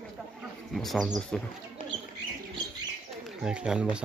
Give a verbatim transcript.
Bosamiz do'stlar. Layiklarni bosamiz.